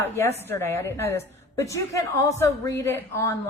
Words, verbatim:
yesterday. I didn't know this, but you can also read it online.